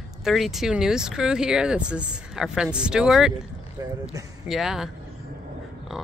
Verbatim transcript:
thirty-two News crew here. This is our friend Stuart. Yeah.